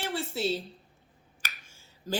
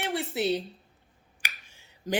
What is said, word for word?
we see